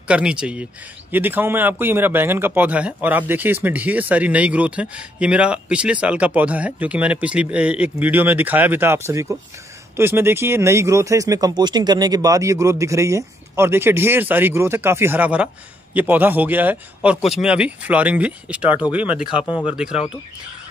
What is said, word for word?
करनी चाहिए। ये दिखाऊं मैं आपको, ये मेरा बैंगन का पौधा है और आप देखिए इसमें ढेर सारी नई ग्रोथ है। ये मेरा पिछले साल का पौधा है जो कि मैंने पिछली एक वीडियो में दिखाया भी था आप सभी को। तो इसमें देखिए ये नई ग्रोथ है, इसमें कंपोस्टिंग करने के बाद ये ग्रोथ दिख रही है और देखिए ढेर सारी ग्रोथ है, काफ़ी हरा भरा ये पौधा हो गया है और कुछ में अभी फ्लावरिंग भी स्टार्ट हो गई। मैं दिखा पाऊँ अगर दिख रहा हो तो।